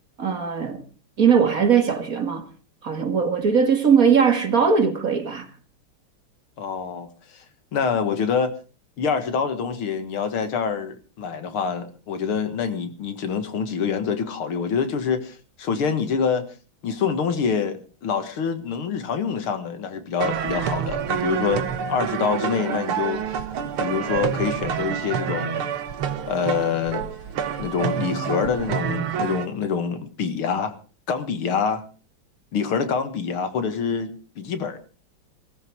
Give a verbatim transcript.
呃，因为我还在小学嘛，好像我我觉得就送个一二十刀的就可以吧。哦，那我觉得一二十刀的东西，你要在这儿买的话，我觉得那你你只能从几个原则去考虑。我觉得就是首先你这个你送的东西，老师能日常用得上的，那是比较比较好的。你比如说二十刀之内，那你就比如说可以选择一些这种呃那种礼盒的那种那种那种笔呀、钢笔呀、礼盒的钢笔呀，或者是笔记本。